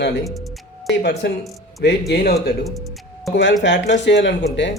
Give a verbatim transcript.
తినాలి. ఈ person weight gain అవుతాడు. ఒకవేళ ఫ్యాట్ లాస్ చేయాలనుకుంటే